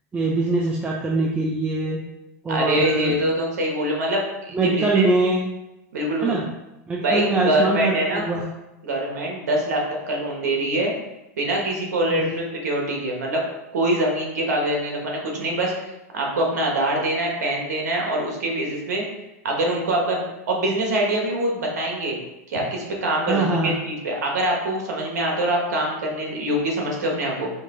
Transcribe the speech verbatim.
ये business start करने के लिए अरे! और ये तो तुम सही बोले मतलब ये मेडिकल बिज़नेस में, बिल्कुल, है बिल्कुल। ना? भाई मेडिकल में आयुष्मान गवर्नमेंट है कार्ड ना, हुआ। गवर्नमेंट दस लाख तक का लोन दे रही है, बिना किसी कोलैटरल सिक्योरिटी के। मतलब कोई ज़मीन के कागज़ात नहीं दिखाने, कुछ नहीं, बस आपको अपना आधार देना है, पैन देना है और उसके बेसिस पे अगर उनको आपका और बिज़नेस आइडिया भी वो बताएँगे कि आप किस पे काम कर हाँ, सकते हो, हाँ, किस हाँ। चीज़ पे। अगर आपको वो समझ में आता है और आप काम करने योग्य समझते हो अपने आप को